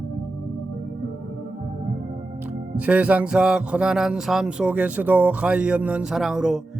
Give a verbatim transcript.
세상사 고단한 삶 속에서도 가히 없는 사랑으로